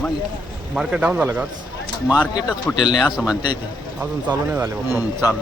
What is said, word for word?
Market down झालं का आज? मार्केटच फुटेल नाही असं म्हणता येते, अजून चालू नाही झाले. चालू